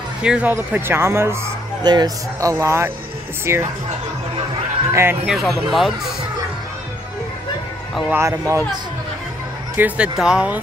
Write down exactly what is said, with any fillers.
Here's all the pajamas. There's a lot this year. And here's all the mugs. A lot of mugs. Here's the dolls.